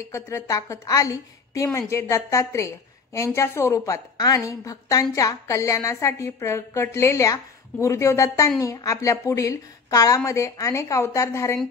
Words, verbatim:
एकत्र ताकद आली ती म्हणजे दत्तात्रेय यांच्या स्वरूपात आणि भक्तांच्या कल्याणासाठी प्रकटलेल्या गुरुदेव दत्तांनी आपल्या पुढील काळामध्ये अनेक अवतार धारण